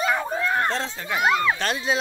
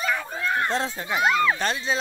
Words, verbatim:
उतारस का काय?